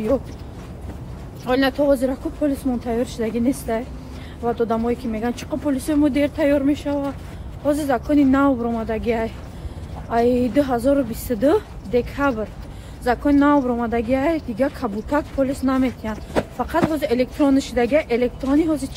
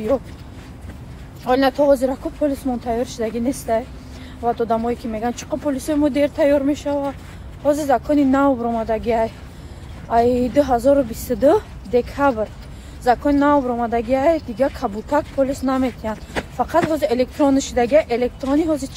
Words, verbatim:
Yox. Она того зраку полис монтайор шдаги нестай. Ва то дамои ки меган чиқа полиси мо дер тайёр мешава. Ҳозир закони нав бромадаги ай. Ай ду ҳазору бисту ду декабр. Закон нав бромадаги ай дига кабутак полис наметян. Фақат ҳозир электрони шдаги электрони ҳозир